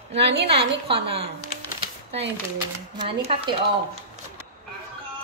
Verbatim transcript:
Nani nani kona. Thank you. Nani kake o.